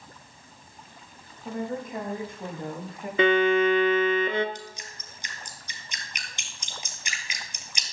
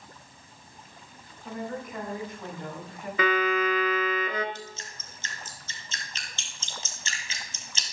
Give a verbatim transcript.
From every carriage window,